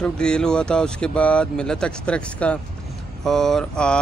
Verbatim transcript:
truck deal हुआ था, उसके बाद मिल्लत एक्सप्रेस का, और